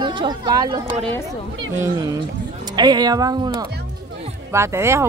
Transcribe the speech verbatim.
Muchos palos por eso. Uh-huh. Ey, allá van uno. Va, te dejo.